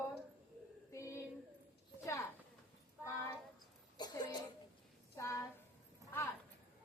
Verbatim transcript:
तीन चार पाच छे सात आठ